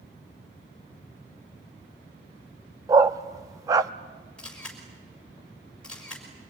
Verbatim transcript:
(no speech)